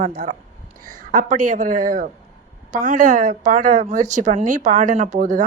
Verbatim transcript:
வந்தாராம். அப்படி அவர் பாட பாட முயற்சி பண்ணி பாடின போது தான்